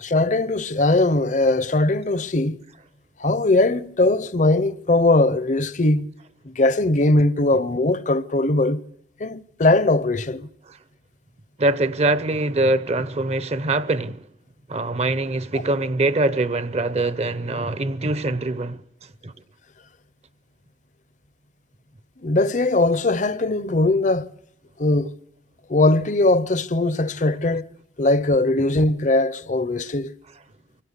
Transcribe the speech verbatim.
Starting to see, I am uh, starting to see how A I turns mining from a risky guessing game into a more controllable and planned operation. That's exactly the transformation happening. Uh, mining is becoming data driven rather than uh, intuition driven. Does A I also help in improving the uh, quality of the stones extracted, like uh, reducing cracks or wastage?